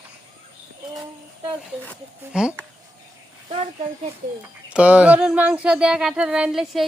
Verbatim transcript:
হ্যাঁ গরুর মাংস দিয়ে কাঁঠাল রাঁধলে সেই